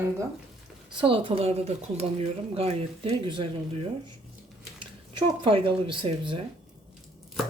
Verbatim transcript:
Salatalarda da kullanıyorum. Gayet de güzel oluyor. Çok faydalı bir sebze.